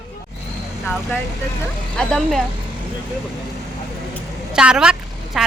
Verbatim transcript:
नाव काय त्याचं? अदम्य चारवाक चार